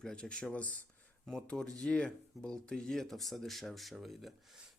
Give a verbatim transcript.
куплять. Якщо у вас мотор є, болти є, то все дешевше вийде.